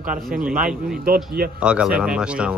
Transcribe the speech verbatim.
Karşıya mai dört diye. Ağalar anlaştı ama.